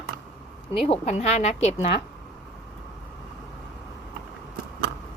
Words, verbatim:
นี่หกพันห้านะเก็บนะ